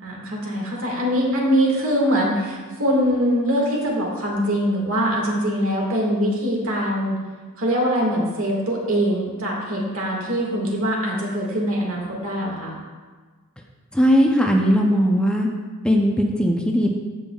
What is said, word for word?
อา เข้าใจ ๆ อันนี้ อันนี้คือเหมือนคุณเลือกที่จะบอกความจริง หรือว่าเอาจริง ๆ แล้วเป็นวิธีการ เขาเรียกว่าอะไร เหมือนเซฟตัวเองจากเหตุการณ์ที่คุณคิดว่าอาจจะเกิดขึ้นในอนาคตได้เหรอคะ? ใช่ค่ะ อันนี้เรามองว่าเป็น เป็นสิ่งที่ดี